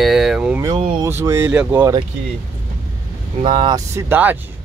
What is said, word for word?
É, o meu uso ele agora aqui na cidade,